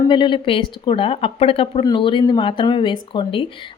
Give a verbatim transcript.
వెల్లుల్లి పేస్ట్ కూడా అప్పటికప్పుడు నూరింది మాత్రమే వేసుకోండి.